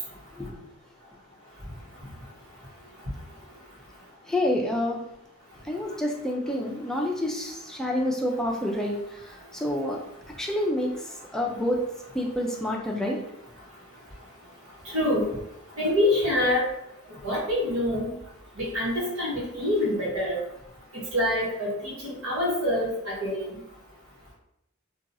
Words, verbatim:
Hey, uh, I was just thinking, knowledge is sharing is so powerful, right? So actually makes uh, both people smarter, right? True. When we share what we know, we understand it even better. It's like uh, teaching ourselves again.